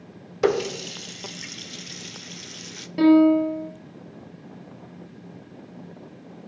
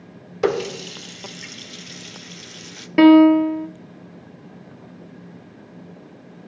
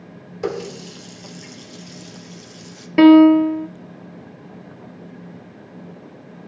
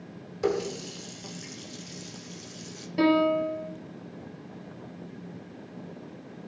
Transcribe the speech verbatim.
(no speech)